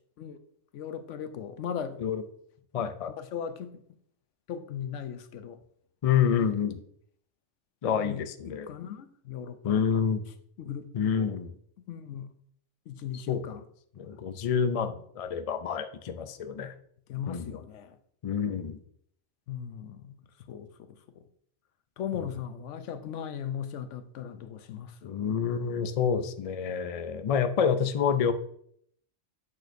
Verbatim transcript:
うん、ヨーロッパ旅行、まだヨーロッパ。はいは場所はき特にないですけど、い。うんうんうん。ああ、いいですね。かな、ヨーロッうパとか、ん。ぐるっうとこん。う、うん、いち、2週そう間ですね。ごじゅうまんあれば、まあ、いけますよね。いけうますん。よね。うん。うん、そうそうそう。友野さんはひゃくまん円もし当たったらどうします？うーん、そうですね。まあ、やっぱり私も旅